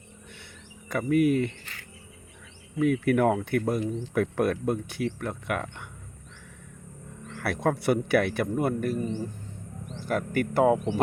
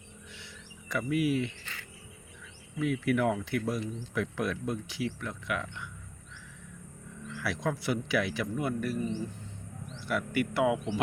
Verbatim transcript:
ก็มีมีพี่น้องที่เบิ่งไปเปิดเบิ่งคลิปแล้วก็ให้ความสนใจจำนวนหนึ่งก็ติดต่อผม